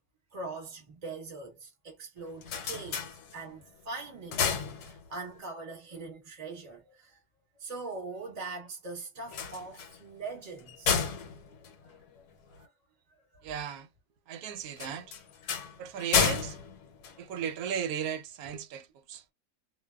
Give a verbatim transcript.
crossed deserts, explored caves, and finally uncovered a hidden treasure. So that's the stuff of legends. Yeah, I can see that. But for aliens, we could literally rewrite science textbooks.